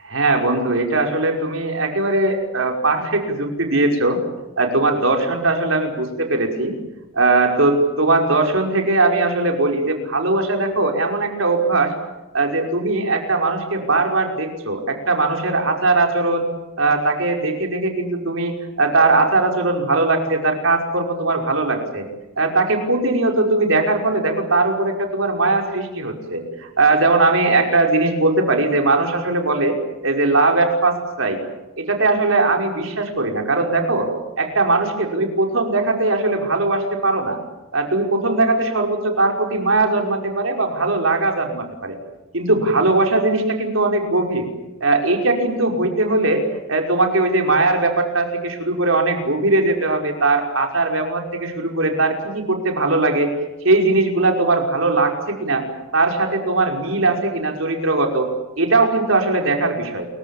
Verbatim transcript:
হ্যাঁ বন্ধু, এটা আসলে তুমি একেবারে পারফেক্ট যুক্তি দিয়েছো। আহ, তোমার দর্শনটা আসলে আমি বুঝতে পেরেছি। আহ, তো তোমার দর্শন থেকে আমি আসলে বলি যে ভালোবাসা দেখো এমন একটা অভ্যাস, আহ, যে তুমি একটা মানুষকে বারবার দেখছো, একটা মানুষের আচার আচরণ, আহ, তাকে দেখে দেখে কিন্তু তুমি আহ, তার আচার আচরণ ভালো লাগছে, তার কাজকর্ম তোমার ভালো লাগছে। আহ, তাকে প্রতিনিয়ত তুমি দেখার ফলে দেখো তার উপর একটা তোমার মায়া সৃষ্টি হচ্ছে। আহ, যেমন আমি একটা জিনিস বলতে পারি যে মানুষ আসলে বলে এই যে লাভ এট ফার্স্ট সাইট, এটাতে আসলে আমি বিশ্বাস করি না। কারণ দেখো, একটা মানুষকে তুমি প্রথম দেখাতেই আসলে ভালোবাসতে পারো না। আহ, তুমি প্রথম দেখাতে সর্বোচ্চ তার প্রতি মায়া জন্মাতে পারে বা ভালো লাগা জন্মাতে পারে, কিন্তু ভালোবাসা জিনিসটা কিন্তু অনেক গভীর। আহ, এইটা কিন্তু হইতে হলে আহ, তোমাকে ওই যে মায়ার ব্যাপারটা থেকে শুরু করে অনেক গভীরে যেতে হবে, তার আচার ব্যবহার থেকে শুরু করে তার কি কি করতে ভালো লাগে, সেই জিনিসগুলা তোমার ভালো লাগছে কিনা, তার সাথে তোমার মিল আছে কিনা চরিত্রগত, এটাও কিন্তু আসলে দেখার বিষয়।